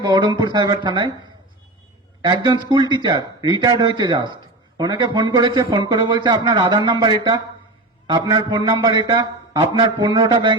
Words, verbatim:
Baharampur cyber থানায় একজন school teacher retired হয়েছে জাস্ট, ওনাকে ফোন করেছে, ফোন করে বলছে আপনার আধার নাম্বার এটা, আপনার ফোন নাম্বার এটা, আপনার পনেরোটা ব্যাংক